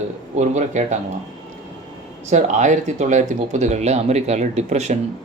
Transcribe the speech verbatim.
ஒரு முறை கேட்டாங்களாம், சார் ஆயிரத்தி தொள்ளாயிரத்தி முப்பதுகளில் அமெரிக்காவில் டிப்ரெஷன்